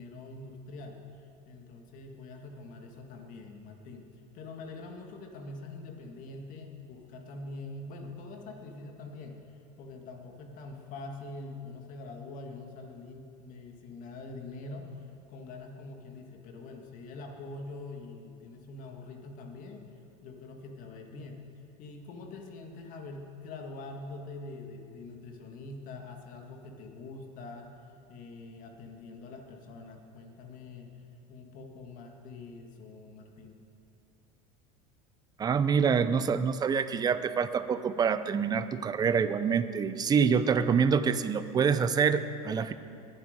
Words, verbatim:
industrial. Entonces voy a retomar eso también, Martín. Pero me alegra mucho que también seas independiente, buscar también, bueno, todo es sacrificio también, porque tampoco es tan fácil, uno se gradúa y uno sale ni, sin nada de dinero, con ganas como quien dice, pero bueno, si el apoyo y tienes un ahorrito también, yo creo que te va a ir bien. ¿Y cómo te sientes haber graduándote de, de, de nutricionista, hacer algo que te gusta, eh, atendiendo a las personas? Cuéntame un poco más de eso, Martín. Ah, mira, no, sa- no sabía que ya te falta poco para terminar tu carrera igualmente. Y sí, yo te recomiendo que si lo puedes hacer, a la